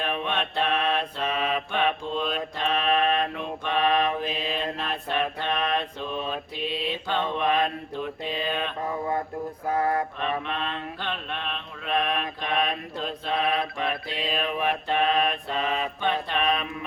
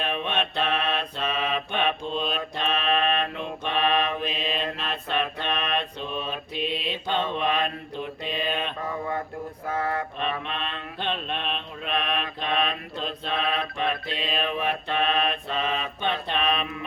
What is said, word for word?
วตาสัพพพุทธานุภาเวนัสสทธาสุทิภวันตุเตภวตุสัพพมังคลังราคันตุสัพพเทวตาสัพพธรรม